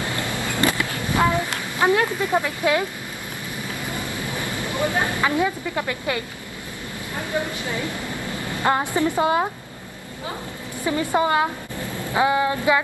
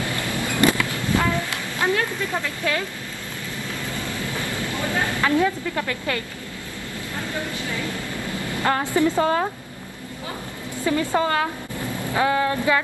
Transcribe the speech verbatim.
Hi, I'm here to pick up a cake. What was that? I'm here to pick up a cake. Under which name? Uh, Simisola. Huh? Simisola. Uh,